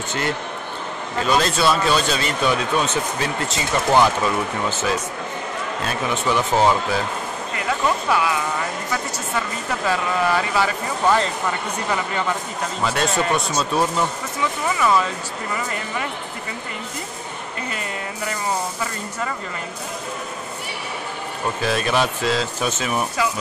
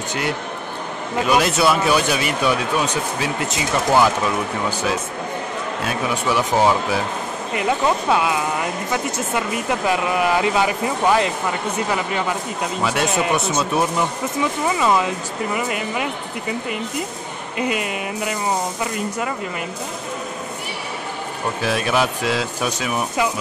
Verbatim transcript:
Sì. E lo Leggio anche oggi ha vinto addirittura un set venticinque a quattro l'ultimo set, è anche una squadra forte. E la Coppa infatti ci è servita per arrivare fino qua e fare così per la prima partita. Ma adesso il prossimo turno? Il prossimo turno è il primo novembre, tutti contenti e andremo per vincere ovviamente. Ok, grazie, ciao Simo. Ciao.